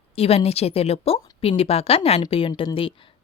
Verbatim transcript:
ఇవన్నీ చేతేలోపు పిండి బాగా నానిపోయి ఉంటుంది.